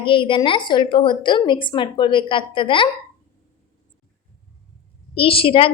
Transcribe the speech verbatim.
ಹಾಗೆ ಇದನ್ನು ಸ್ವಲ್ಪ ಹೊತ್ತು ಮಿಕ್ಸ್ ಮಾಡ್ಕೊಳ್ಬೇಕಾಗ್ತದೆ. ಈ ಶಿರಾ